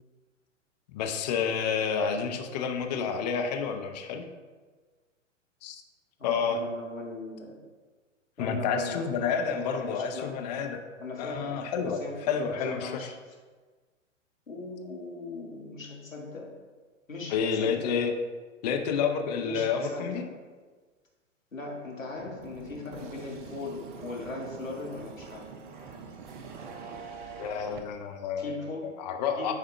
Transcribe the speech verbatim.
بس آه، عايزين نشوف كده الموديل عليها حلو ولا مش حلو. اه اه. فانا وال... ما انت عايز تشوف بني فانا ادم برضه، عايز تشوف بني لا، ادم. انا اه فعلا حلوه بصيف حلوه حلوه مش شهر وحشه. عشرة، ومش هتصدق، مش ايه لقيت هتصدق. ايه؟ لقيت الابر مش الابر كومبي. هتصدق. لا، انت عارف ان في فرق بين البول والرالف لورين ولا مش عارف؟ آه، في فوق، على في الرأ-